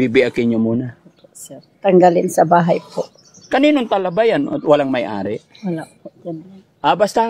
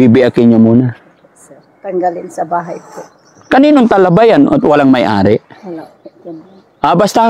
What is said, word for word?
Bibiyakin niyo muna. Sir, tanggalin sa bahay po. Kaninong talabayan at walang may-ari? Wala po. Ah, basta